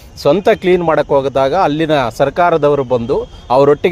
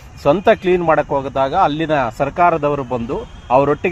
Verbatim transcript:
ಸ್ವಂತ ಕ್ಲೀನ್ ಮಾಡೋಕ್ಕೆ ಹೋಗಿದಾಗ ಅಲ್ಲಿನ ಸರ್ಕಾರದವರು ಬಂದು ಅವರೊಟ್ಟಿಗೆ